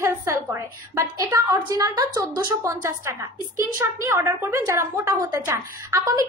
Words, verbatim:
Sell করে, but এটা অরিজিনালটা চোদ্দশো পঞ্চাশ টাকা। স্ক্রিনশট নিয়ে অর্ডার করবেন যারা মোটা হতে চান। আপু আমি